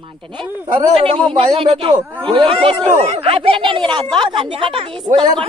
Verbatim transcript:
అంటేనే భయం పెట్టు